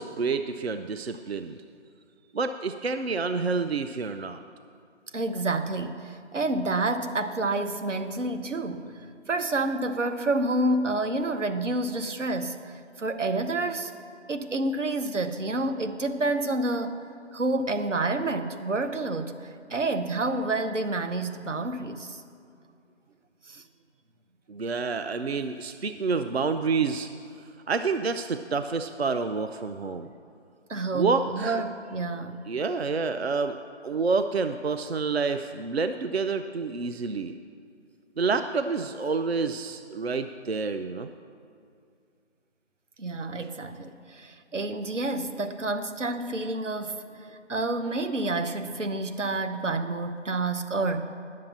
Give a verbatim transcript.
Great if you're disciplined, but it can be unhealthy if you're not. Exactly. And that applies mentally too. For some, the work from home, uh, you know, reduced the stress. For others, it increased it. You know, it depends on the home environment, workload, and how well they manage the boundaries. Yeah, I mean, speaking of boundaries, I think that's the toughest part of work from home. Oh, Work, work, yeah. yeah, yeah, um, work and personal life blend together too easily. The laptop is always right there, you know. Yeah, exactly. And yes, that constant feeling of, oh, maybe I should finish that one more task, or